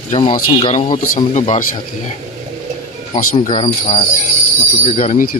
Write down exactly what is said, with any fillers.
जब मौसम गर्म हो तो समझ लो बारिश आती है। मौसम गर्म था आज, मतलब कि गर्मी थी